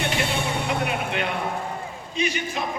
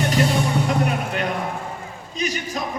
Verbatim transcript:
경험을 하더라는 거야. 이십사 퍼센트